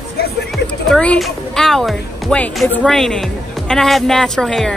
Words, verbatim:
Three hour wait, it's raining and I have natural hair.